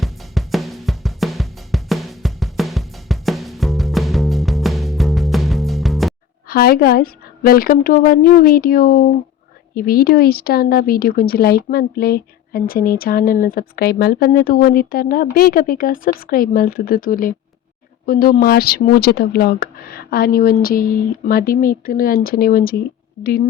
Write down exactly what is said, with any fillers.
Hi guys, welcome to our new వీడిയോ. ಈ video ಇಷ್ಟ ಅಂದ ವಿಡಿಯೋಗೊಂಜಿ ಲೈಕ್ ಮಲ್ಪಲೆ, ಅಂಚನೆ ಚಾನಲ್ನ ಸಬ್ಸ್ಕ್ರೈಬ್ ಮಲ್ಪಂದೆ ತೂವೊಂದಿತ್ತಂಡ ಬೇಗ ಬೇಗ ಸಬ್ಸ್ಕ್ರೈಬ್ ಮಲ್ತುದು ತೂಲೆ. ಒಂದು ಮಾರ್ಚ್ ಮೂಜದ ವ್ಲಾಗ್. ಆನಿ ಒಂಜಿ ಮದಿಮೆ ಇತ್ತುನು ಅಂಚನೆ ಒಂಜಿ ಡಿನ್